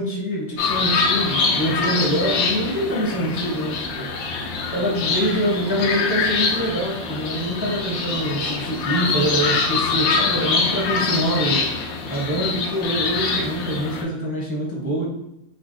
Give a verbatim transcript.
de, de criança, de mulher, não tem condição de ser. Ela veio de uma maneira que eu achei muito legal, porque eu nunca estava tentando substituir, fazer uma específica, sabe? Era muito convencional. Agora, tipo, eu, eu, eu, eu, a música também achei muito boa.